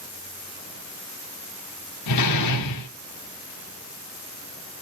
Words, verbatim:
(no speech)